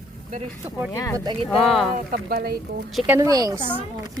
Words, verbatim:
Very supportive po kita kabalay ko. Chicken wings.